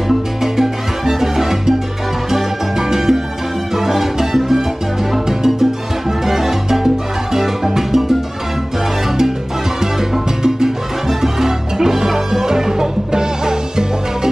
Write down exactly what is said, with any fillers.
(no speech)